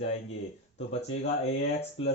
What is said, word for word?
जाएंगे तो बचेगा ए एक्स प्लस